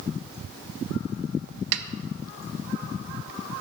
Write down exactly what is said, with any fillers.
(no speech)